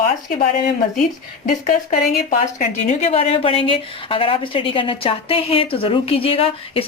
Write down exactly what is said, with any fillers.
Past के बारे में मजीद डिस्कस करेंगे, पास्ट कंटिन्यू के बारे में पढ़ेंगे। अगर आप स्टडी करना चाहते हैं तो जरूर कीजिएगा। इस